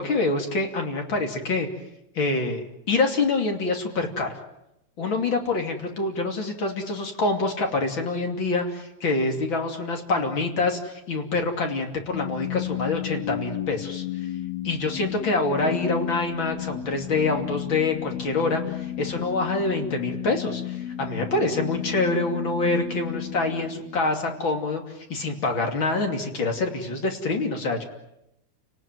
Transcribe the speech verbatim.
que veo es que a mí me parece que eh, ir a cine hoy en día es súper caro. Uno mira, por ejemplo, tú, yo no sé si tú has visto esos combos que aparecen hoy en día, que es, digamos, unas palomitas y un perro caliente por la módica suma de ochenta mil pesos. Y yo siento que ahora ir a un IMAX, a un tres D, a un dos D, cualquier hora, eso no baja de veinte mil pesos. A mí me parece muy chévere uno ver que uno está ahí en su casa cómodo y sin pagar nada, ni siquiera servicios de streaming. O sea, yo,